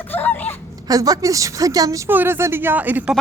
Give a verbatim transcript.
Hadi bak bir de çıplak gelmiş Poyraz Ali ya. Elif baba